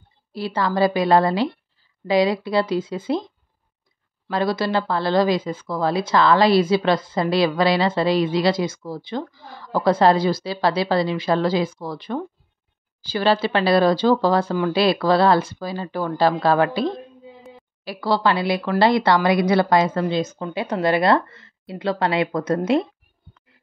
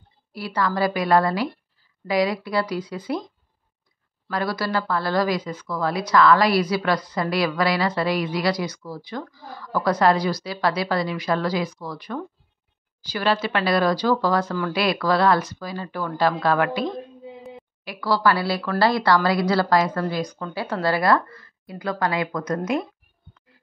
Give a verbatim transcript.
ఈ తామర పేలాలని డైరెక్ట్గా తీసేసి మరుగుతున్న పాలలో వేసేసుకోవాలి. చాలా ఈజీ ప్రాసెస్ అండి, ఎవరైనా సరే ఈజీగా చేసుకోవచ్చు. ఒకసారి చూస్తే పదే పది నిమిషాల్లో చేసుకోవచ్చు. శివరాత్రి పండుగ రోజు ఉపవాసం ఉంటే ఎక్కువగా అలసిపోయినట్టు ఉంటాం కాబట్టి ఎక్కువ పని లేకుండా ఈ తామర గింజల పాయసం చేసుకుంటే తొందరగా ఇంట్లో పని అయిపోతుంది.